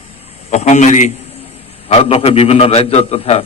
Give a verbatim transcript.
অসম এৰি ভাৰতবৰ্ষৰ বিভিন্ন ৰাজ্য তথা